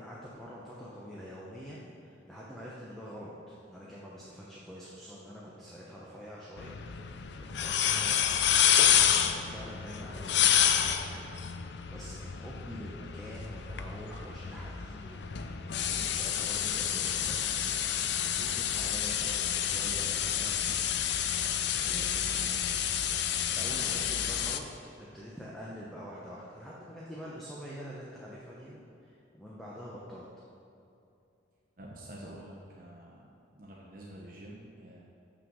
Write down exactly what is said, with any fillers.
قعدت اتمرن فتره طويله يوميا لحد ما عرفت ان ده غلط، ان انا كمان ما بستفادش كويس، خصوصا ان انا كنت ساعتها رفيع شويه. بس حبي للمكان والروح والشحن ابتديت اقلل بقى واحده واحده لحد ما جات لي بقى الاصابه هي اللي انت عارفها دي، ومن بعدها بطلت. لا بس عايز اقول لك آه، انا بالنسبه للجيم